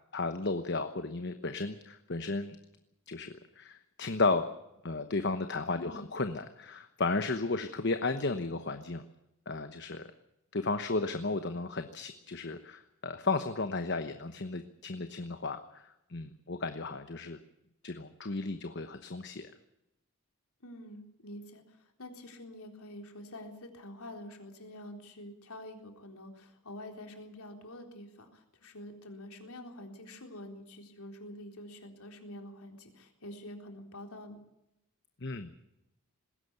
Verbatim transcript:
怕漏掉，或者因为本身本身就是听到呃对方的谈话就很困难，反而是如果是特别安静的一个环境，呃，就是对方说的什么我都能很清，就是呃放松状态下也能听得听得清的话，嗯，我感觉好像就是这种注意力就会很松懈。嗯，理解。那其实你也可以说，下一次谈话的时候，尽量去挑一个可能呃外在声音比较多的地方，就是怎么什么样的环境适合你去集中注意力，就选择什么样的环境，也许也可能帮到你。嗯。